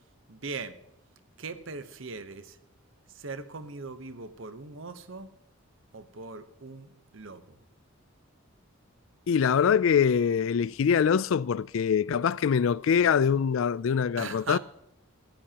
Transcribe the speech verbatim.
Bien, ¿qué prefieres? ¿Ser comido vivo por un oso o por un lobo? Y la verdad que elegiría al oso porque capaz que me noquea de un, gar- de una garrotada